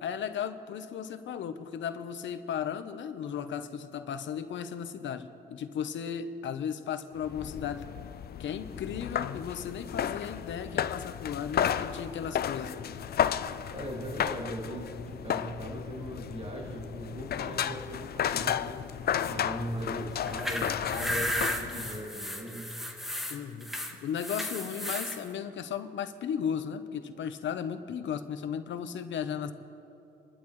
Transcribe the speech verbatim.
Aí é legal por isso que você falou, porque dá pra você ir parando, né, nos locais que você tá passando e conhecendo a cidade. E tipo, você às vezes passa por alguma cidade que é incrível e você nem fazia ideia que ia passar por lá, nem que tinha aquelas coisas. É, eu vejo viagem, o negócio ruim, mas é mesmo que é só mais perigoso, né? Porque tipo, a estrada é muito perigosa, principalmente pra você viajar nas